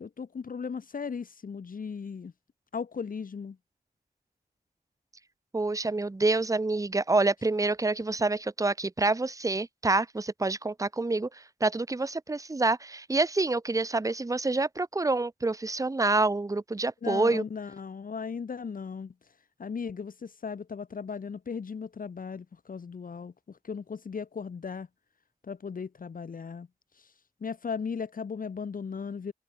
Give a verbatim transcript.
Eu tô com um problema seríssimo de alcoolismo. Poxa, meu Deus, amiga. Olha, primeiro eu quero que você saiba que eu tô aqui pra você, tá? Que você pode contar comigo pra tudo que você precisar. E assim, eu queria saber se você já procurou um profissional, um grupo de Não, apoio. não, ainda não. Amiga, você sabe, eu estava trabalhando, eu perdi meu trabalho por causa do álcool, porque eu não conseguia acordar para poder ir trabalhar. Minha família acabou me abandonando,